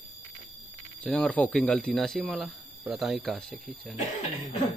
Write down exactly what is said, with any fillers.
Jadi ngar fogging galtina sih malah peratangi kasih sih.